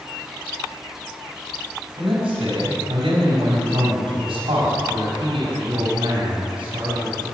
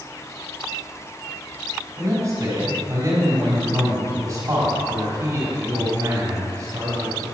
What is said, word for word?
The next day, a young man went home to a spot where he and the old man had started.